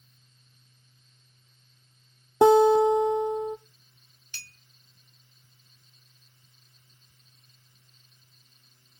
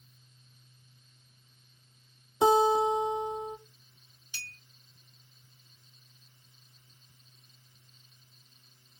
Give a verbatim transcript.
(no speech)